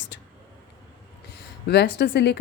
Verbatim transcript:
waste से लेकर